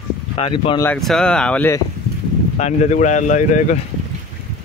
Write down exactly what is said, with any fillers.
पानी पर्न लाग्छ हावाले पानी जति उडाएर लगिरहेको